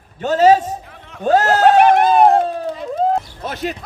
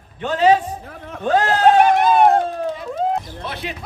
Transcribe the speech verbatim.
Jones! Oh shit!